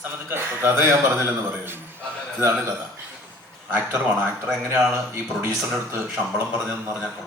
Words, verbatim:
കഥ ഞാൻ പറഞ്ഞില്ലെന്ന് പറയുന്നു. ഇതാണ് കഥ. ആക്ടറുമാണ്. ആക്ടർ എങ്ങനെയാണ് ഈ പ്രൊഡ്യൂസറിൻ്റെ അടുത്ത് ശമ്പളം പറഞ്ഞതെന്ന് പറഞ്ഞാൽ